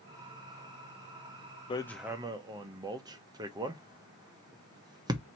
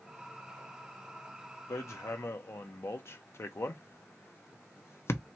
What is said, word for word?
Sledgehammer on mulch, take one.